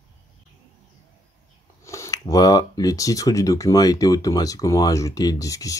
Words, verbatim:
Voilà, le titre du document a été automatiquement ajouté, discussion.